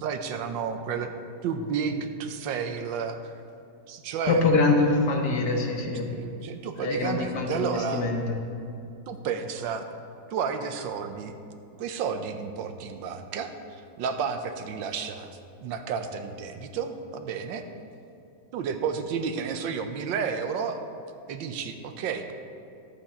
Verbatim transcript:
sai, c'erano quelle too big to fail, Troppo cioè, grande per fallire, sì, sì. cioè tu Eh, grandi banche praticamente di allora investimento. tu pensa, tu hai dei soldi, quei soldi li porti in banca, la banca ti rilascia una carta di debito, va bene, tu depositi lì, che ne so io, mille euro e dici, ok,